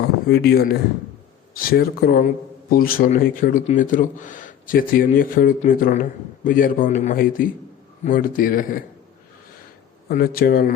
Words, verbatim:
વિડીયોને શેર કરવાનું ભૂલશો નહીં ખેડૂત મિત્રો, જેથી અન્ય ખેડૂત મિત્રોને બજાર ભાવની માહિતી મળતી રહે. અને ચેનલ